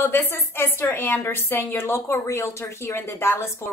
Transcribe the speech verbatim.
So this is Esther Anderson, your local realtor here in the Dallas-Fort